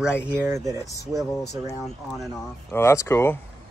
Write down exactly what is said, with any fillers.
right here that it swivels around on and off. Oh, that's cool.